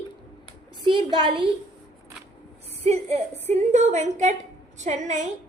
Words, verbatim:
Sirkazhi, Sindhu Venkat Chennai,